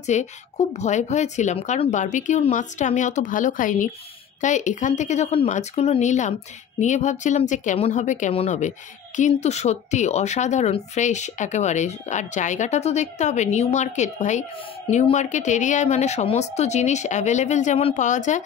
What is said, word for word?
যে খুব ভয়ে ভয়ে ছিলাম, কারণ বারবিকিউর মাছটা আমি অত ভালো খাইনি। তাই এখান থেকে যখন মাছগুলো নিলাম, নিয়ে ভাবছিলাম যে কেমন হবে কেমন হবে কিন্তু সত্যি অসাধারণ, ফ্রেশ একেবারে। আর জায়গাটা তো দেখতে হবে, নিউ মার্কেট ভাই, নিউ মার্কেট এরিয়ায় মানে সমস্ত জিনিস অ্যাভেলেবেল যেমন পাওয়া যায়